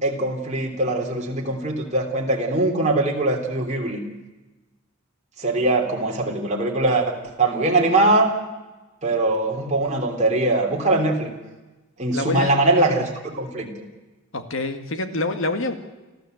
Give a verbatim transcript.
el conflicto, la resolución de conflicto, te das cuenta que nunca una película de estudio Ghibli sería como esa película. La película está muy bien animada, pero es un poco una tontería. Búscala en Netflix. En La su, voy la a... manera en la que resuelve el conflicto. Ok, fíjate, la voy, la voy a